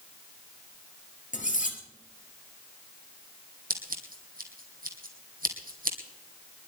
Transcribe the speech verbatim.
(no speech)